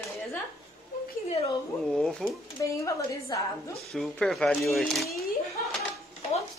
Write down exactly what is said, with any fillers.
Beleza? Um Kinder Ovo. Um ovo. Bem valorizado. Super vale e... hoje. Outro